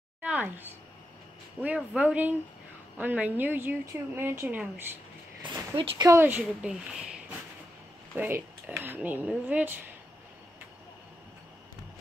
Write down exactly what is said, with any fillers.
Guys, we're voting on my new YouTube mansion house. Which color should it be? Wait, uh, let me move it.